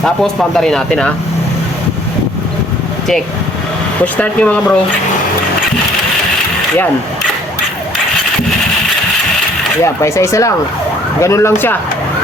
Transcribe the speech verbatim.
Tapos panda rin natin ha. Check. Push start nyo mga bro. Yan. Yan, pa isa-isa lang. Ganun lang siya.